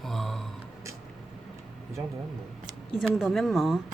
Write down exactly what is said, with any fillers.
와. 이 정도면 뭐. 이 정도면 뭐.